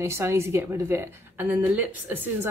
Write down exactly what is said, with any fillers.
So I need to get rid of it. And then the lips, as soon as I